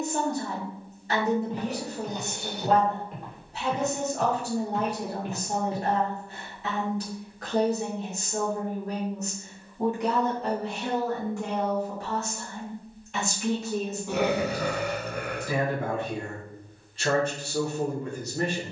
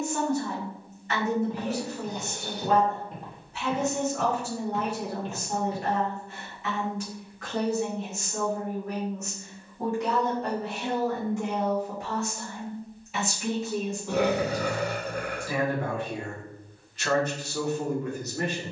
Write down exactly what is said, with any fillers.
Summertime, and in the beautifulest of weather, Pegasus often alighted on the solid earth, and, closing his silvery wings, would gallop over hill and dale for pastime, as fleetly as the wind. Stand about here, charged so fully with his mission